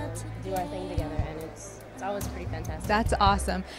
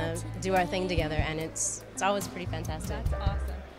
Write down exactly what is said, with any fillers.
do our thing together, and it's it's always pretty fantastic. That's awesome.